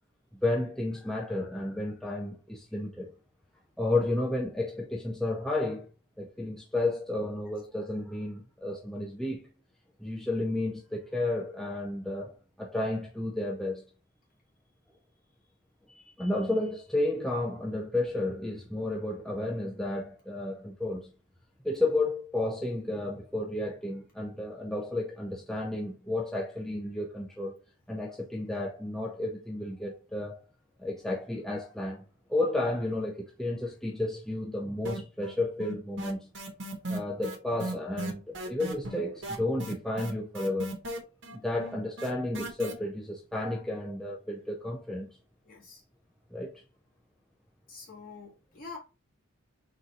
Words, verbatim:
when things matter and when time is limited. Or you know, when expectations are high, like feeling stressed or nervous doesn't mean uh, someone is weak. It usually means they care and uh, are trying to do their best. And also, like staying calm under pressure is more about awareness that uh, controls. It's about pausing uh, before reacting, and uh, and also like understanding what's actually in your control, and accepting that not everything will get uh, exactly as planned. Over time, you know, like experiences teaches you the most pressure-filled moments uh, that pass, and even mistakes don't define you forever. That understanding itself reduces panic and uh, builds confidence, Yes. right? So, yeah,